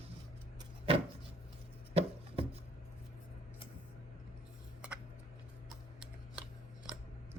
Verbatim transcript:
(no speech)